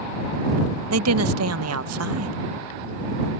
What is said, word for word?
They didn't stay on the outside.